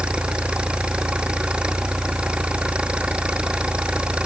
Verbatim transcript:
(no speech)